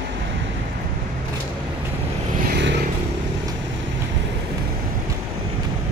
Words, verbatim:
(no speech)